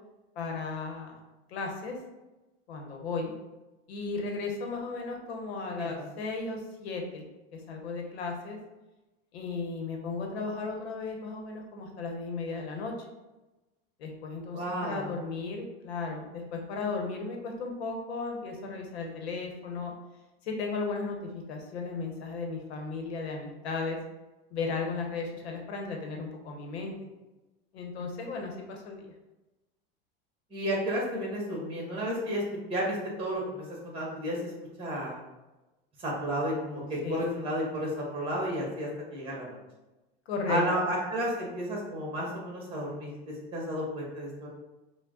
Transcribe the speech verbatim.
para clases cuando voy y regreso más o menos como a las seis o siete que salgo de clases y me pongo a trabajar otra vez más o menos como hasta las diez y media de la noche. Después entonces para Wow. dormir, claro, después para dormir me cuesta un poco, empiezo a revisar el teléfono, si tengo algunas notificaciones, mensajes de mi familia, de amistades, ver algo en las redes sociales para entretener un poco mi mente. Entonces, bueno, así paso el día. ¿Y a qué horas te vienes durmiendo? Una vez que ya escu ya viste todo lo que me estás contando, tu día se escucha saturado y como que corres de un Sí, lado y corres a otro lado y así hasta que llega la noche. ¿A la correcto. a qué horas empiezas como más o menos a dormir? ¿Te sí te has dado cuenta de esto?